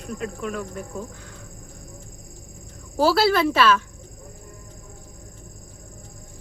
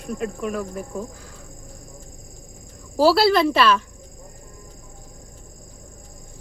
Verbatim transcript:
ನಡ್ಕೊಂಡು ಹೋಗ್ಬೇಕು. ಹೋಗಲ್ವಂತ